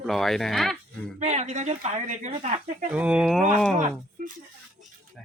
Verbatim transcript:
ร้อยนะฮะแม่พี่ต้องจดฝ่ายเด็กไม่ตายโอ้